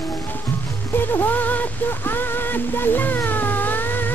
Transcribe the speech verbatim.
फिर होश आ चला